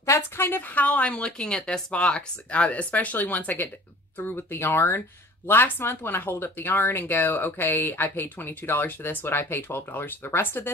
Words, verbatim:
that's kind of how I'm looking at this box, uh, especially once I get through with the yarn. Last month when I hold up the yarn and go, okay, I paid twenty-two dollars for this, would I pay twelve dollars for the rest of this?